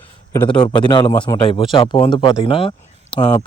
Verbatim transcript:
கிட்டத்தட்ட ஒரு பதினாலு மாதம் மட்டும் ஆகி போச்சு. அப்போ வந்து பார்த்திங்கன்னா